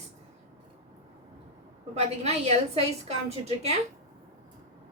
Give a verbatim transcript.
இப்போ பார்த்தீங்கன்னா L size காமிச்சிட்ருக்கேன்.